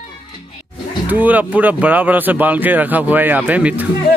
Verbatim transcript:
पूरा पूरा बड़ा बड़ा से बांध के रखा हुआ है यहाँ पे मिट्टी।